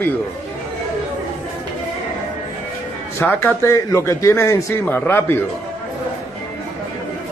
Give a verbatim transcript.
rápido. Sácate lo que tienes encima, rápido.